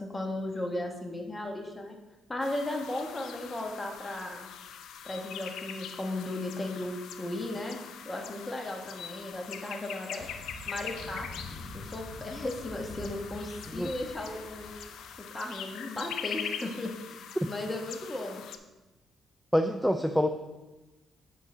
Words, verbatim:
quando o jogo é assim bem realista, né? Mas às vezes é bom também voltar para esses joguinhos como o do Nintendo Wii, né? Eu acho muito legal também. Eu assim, tava jogando até Mario Kart. Eu sou péssima assim, eu não consigo deixar o, o carrinho bater. Mas é muito bom. Mas então, você falou